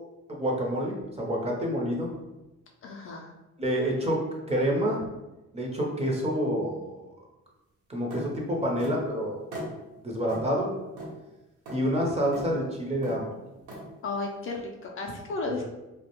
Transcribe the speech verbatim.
guacamole, o sea, aguacate molido. Ajá. Le echo crema, le echo queso, como queso tipo panela, pero desbaratado. Y una salsa de chile de ajo. Ay, qué rico. Así como lo dices.